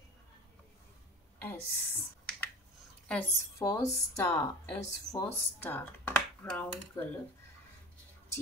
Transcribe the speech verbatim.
S. S for star. S for star. Brown color.